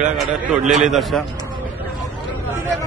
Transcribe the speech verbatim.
गाड्या तोडलेले अशा